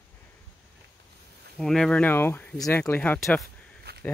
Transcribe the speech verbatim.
We'll never know exactly how tough